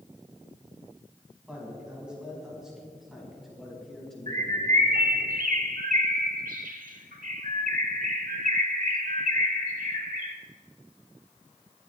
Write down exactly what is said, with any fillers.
Finally, I was led up a steep plank to what appeared to me an incalculable.